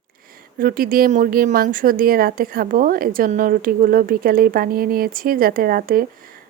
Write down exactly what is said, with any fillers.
রুটি দিয়ে মুরগির মাংস দিয়ে রাতে খাবো, এজন্য রুটিগুলো বিকালেই বানিয়ে নিয়েছি যাতে রাতে